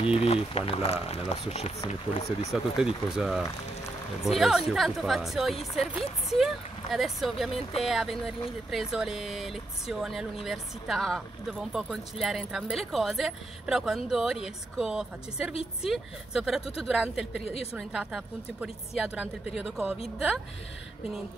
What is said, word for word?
Qua nella, nell'Associazione Polizia di Stato, te di cosa vorresti Sì, io ogni tanto occuparti? Faccio i servizi, adesso ovviamente avendo ripreso le lezioni all'università devo un po' conciliare entrambe le cose, però quando riesco faccio i servizi, soprattutto durante il periodo, io sono entrata appunto in polizia durante il periodo Covid, quindi